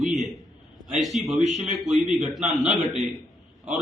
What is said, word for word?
हुई है, ऐसी भविष्य में कोई भी घटना न घटे और